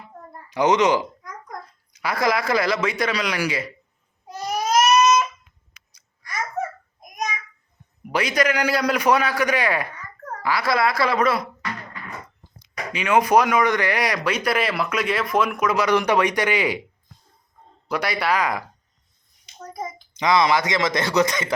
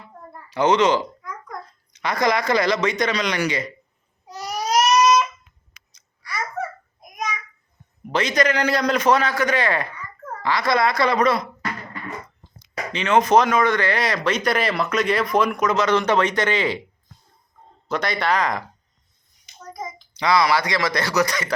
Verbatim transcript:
ಹೌದು, ಹಾಕಲ್ಲ ಹಾಕಲ್ಲ ಎಲ್ಲ ಬೈತಾರೆ ಮೇಲೆ ನನಗೆ, ಬೈತಾರೆ ನನಗೆ ಆಮೇಲೆ ಫೋನ್ ಹಾಕಿದ್ರೆ. ಹಾಕಲ್ಲ ಹಾಕಲ್ಲ ಬಿಡು, ನೀನು ಫೋನ್ ನೋಡಿದ್ರೆ ಬೈತಾರೆ, ಮಕ್ಳಿಗೆ ಫೋನ್ ಕೊಡಬಾರ್ದು ಅಂತ ಬೈತಾರೆ, ಗೊತ್ತಾಯ್ತಾ? ಹಾಂ ಮಾತಿಗೆ ಮತ್ತೆ ಗೊತ್ತಾಯ್ತಾ?